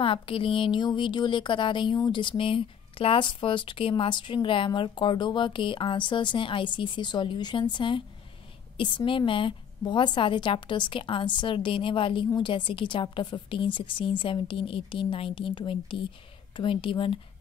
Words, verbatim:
आपके लिए new video लेकर आ रही हूँ जिसमें क्लास फर्स्ट के मास्टरिंग ग्रामर कॉर्डोवा के आंसर्स हैं, आईसीसी सॉल्यूशंस हैं। इसमें मैं बहुत सारे चैप्टर्स के आंसर देने वाली हूँ, जैसे कि chapter fifteen, sixteen, seventeen, eighteen, nineteen, twenty, twenty one,